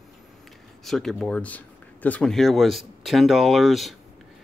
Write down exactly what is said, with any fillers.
circuit boards. This one here was ten dollars,